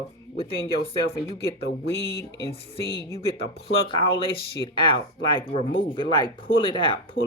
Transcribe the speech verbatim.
within yourself, and you get the weed and seed, you get to pluck all that shit out, like remove it, like pull it out, pull